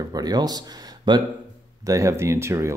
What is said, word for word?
everybody else, but they have the interior